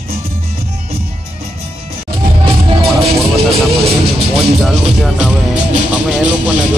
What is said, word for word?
પોરબંદરના મૌજ ચાલુ છે અને હવે અમે એ લોકોને